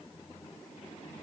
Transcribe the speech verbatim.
(no speech)